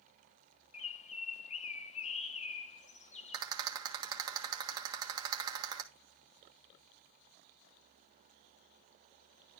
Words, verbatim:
(no speech)